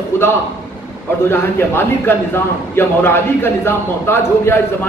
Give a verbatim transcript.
खुदा और दो जहां के मालिक का निजाम या मौला अली का निजाम मोहताज हो गया इस जमाने